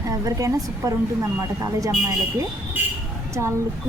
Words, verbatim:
ఎవరికైనా సూపర్ ఉంటుంది అన్నమాట కాలేజ్ అమ్మాయిలకి. చాలా లుక్